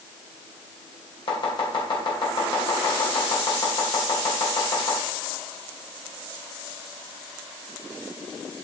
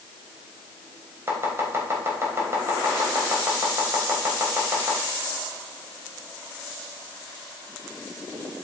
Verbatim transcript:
(no speech)